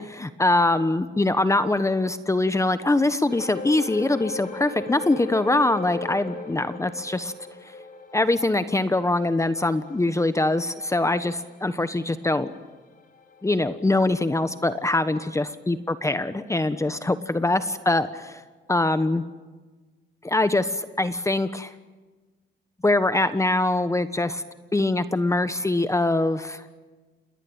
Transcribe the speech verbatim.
Um, you know, I'm not one of those delusional, like, oh, this will be so easy. It'll be so perfect. Nothing could go wrong. Like, I, no, that's just everything that can go wrong and then some usually does. So I just, unfortunately, just don't, you know, know anything else but having to just be prepared and just hope for the best. But um, I just, I think where we're at now with just being at the mercy of